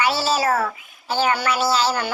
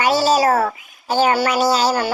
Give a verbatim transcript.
पाणी ले लो। अरे मम्मा नहीं आई, मम्मा